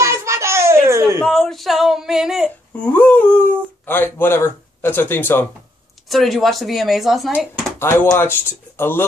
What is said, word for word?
It's my day! It's the Mo Show Minute. Woo! Alright, whatever. That's our theme song. So did you watch the V M As last night? I watched a little